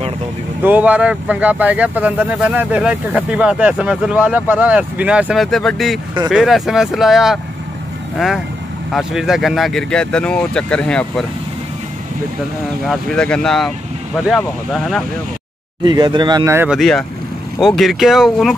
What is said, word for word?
दो बार पंगा पै गया। पतंदर ने पहले देख ला एक खत्ती बात एस एम एस लवा लिया पर बिना एस एम एस से बड्डी फिर एस एम एस लाया है। हर्षवीर का गन्ना गिर गया इधर वो चक्कर है उपर। हर्षवीर का गन्ना वधिया बहुत है ना, ठीक है दरम्याना है वधिया। वो गिर के